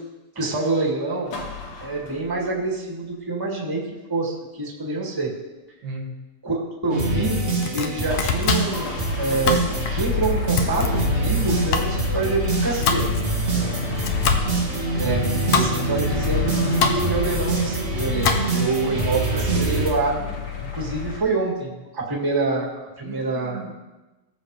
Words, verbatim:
pessoal do leilão é bem mais agressivo do que eu imaginei que fosse, que eles poderiam ser. Hum. Quando eu vi, eles já tinham é, quem entrou em contato comigo foi um escritório de advocacia. É, esse escritório dizendo que o meu leilão, o imóvel que eles leiloaram, inclusive foi ontem, a primeira, a primeira